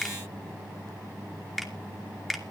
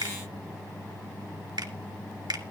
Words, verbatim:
(no speech)